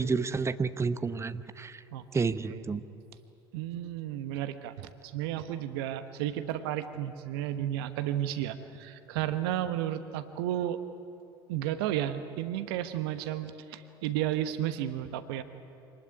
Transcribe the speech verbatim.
jurusan teknik lingkungan. Oh. Kayak gitu. Hmm, menarik Kak. Sebenarnya aku juga sedikit tertarik nih sebenarnya dunia akademisi ya. Karena menurut aku nggak tahu ya, ini kayak semacam idealisme sih menurut aku ya.